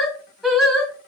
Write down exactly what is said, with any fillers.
(no speech)